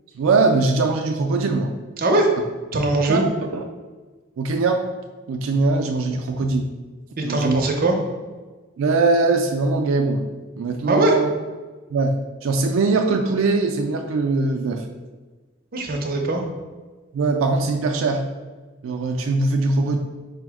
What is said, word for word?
Ouais, mais j'ai déjà mangé du crocodile, moi. Ah ouais? T'en as mangé où? Au Kenya. Au Kenya, j'ai mangé du crocodile. Et t'en as J'ai pensé quoi? Mais c'est vraiment gay, bon. Ah ouais? Honnêtement, ouais. Genre, c'est meilleur que le poulet et c'est meilleur que le bœuf. Moi, je m'y attendais pas. Ouais, par contre, c'est hyper cher. Genre, tu veux bouffer du crocodile.